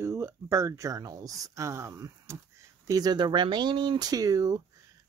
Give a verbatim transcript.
bird journals. Um, these are the remaining two